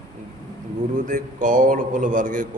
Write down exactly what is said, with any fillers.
ਗੁਰੂ ਦੇ ਕੌਲ ਫੁੱਲ ਵਰਗੇ